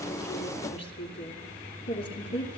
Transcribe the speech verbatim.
First three here. Here is complete.